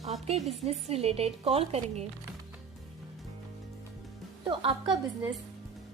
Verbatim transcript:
आपके business related call करेंगे तो आपका बिजनेस